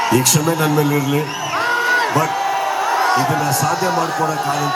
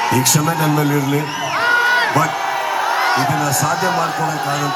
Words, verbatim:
ಈ ಕ್ಷಮೆ ನನ್ನ ಮೇಲೆ ಇರಲಿ. ಬಟ್ ಇದನ್ನ ಸಾಧ್ಯ ಮಾಡ್ಕೊಳಕ್ಕಾಗ